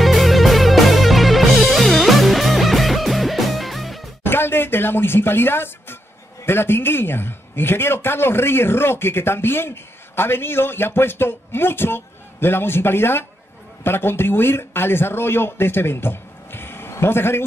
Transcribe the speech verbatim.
Alcalde de la Municipalidad de La Tinguiña, ingeniero Carlos Reyes Roque, que también ha venido y ha puesto mucho de la municipalidad para contribuir al desarrollo de este evento. Vamos a dejar en